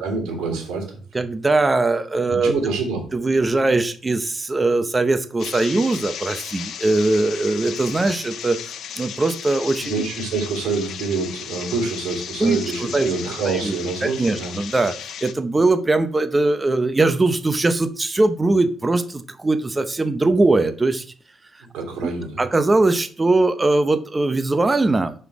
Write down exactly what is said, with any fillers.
Камень, другой асфальт. Когда, э, Ничего ты тяжело. ты выезжаешь из, э, Советского Союза, прости, э, э, это, знаешь, это, ну, просто очень Я еще Советского Союза период, а, бывший Советский Союз, бывшего еще период Советского хаоса и Союза, разрухи, конечно, да. да. Это было прям, это, э, я жду, что щас вот всё будет просто какое-то совсем другое. То есть Как в раю, да. оказалось, что, э, вот, э, визуально